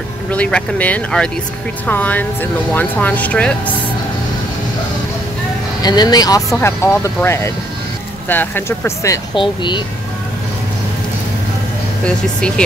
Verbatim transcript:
Really recommend are these croutons and the wonton strips. And then they also have all the bread, the one hundred percent whole wheat, as you see here.